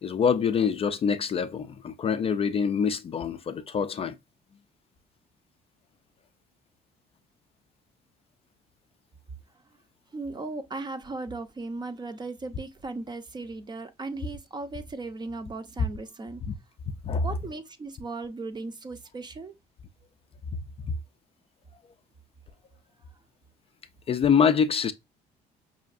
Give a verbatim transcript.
His world building is just next level. I'm currently reading Mistborn for the third time. Hmm, Oh, I have heard of him. My brother is a big fantasy reader and he's always raving about Sanderson. What makes his world building so special? It's the magic system